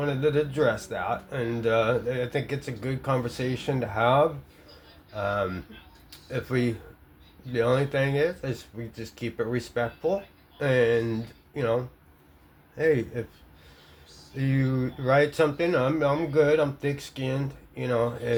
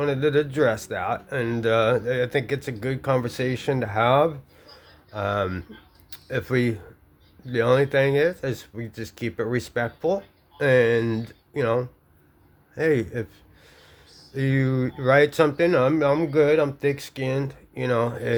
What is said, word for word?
wanted to address that, and uh, I think it's a good conversation to have. Um, if we, the only thing is, is we just keep it respectful, and you know, hey, if you write something, I'm I'm good, I'm thick-skinned, you know.